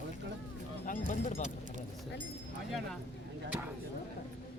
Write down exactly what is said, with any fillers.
ಹಂಗೆ ಬಂದ್ಬಿಡ್ಬಾರ್ದು